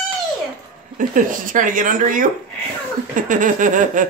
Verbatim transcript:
She's trying to get under you?